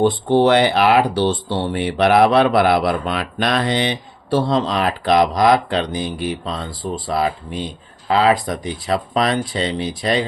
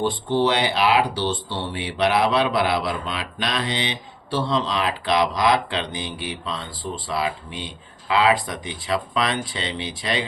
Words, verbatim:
उसको वह आठ दोस्तों में बराबर बराबर बांटना है, तो हम आठ का भाग कर देंगे पाँच सौ साठ में। आठ सती छप्पन, छः में छः